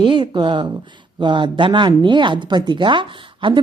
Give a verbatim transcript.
ధనాన్ని అధిపతిగా, అందు